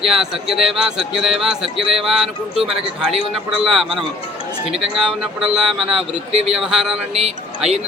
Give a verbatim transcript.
సత్యదేవ సత్యదేవ సత్యదేవ అనుకుంటూ మనకి ఖాళీ ఉన్నప్పుడల్లా, మనం స్థిమితంగా ఉన్నప్పుడల్లా మన వృత్తి వ్యవహారాలన్నీ అయిన